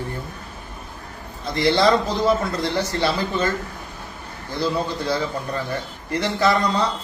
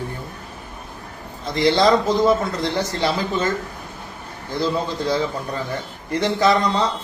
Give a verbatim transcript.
தெரியும். அது எல்லாரும் பொதுவாக பண்ணுறது இல்லை, சில அமைப்புகள் ஏதோ நோக்கத்துக்காக பண்ணுறாங்க. இதன் காரணமாக